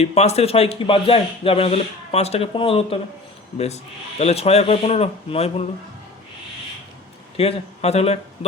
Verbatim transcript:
এই পাঁচ থেকে ছয় কি বাদ যায়? যাবে না, তাহলে পাঁচটাকে পনেরো ধরতে হবে। বেশ, তাহলে ছয় এক হয় পনেরো, নয় পনেরো, ঠিক আছে, হাতে হলো এক।